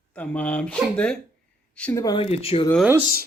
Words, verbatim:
Tamam. Şimdi şimdi bana geçiyoruz.